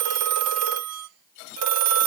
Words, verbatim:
(no speech)